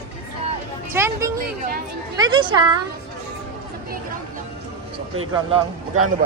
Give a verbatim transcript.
Trending. Pwede siya. Sa playground lang. Sa playground lang. Magkano ba?